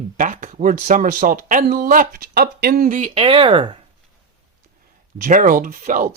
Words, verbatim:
backward somersault and leapt up in the air. Gerald felt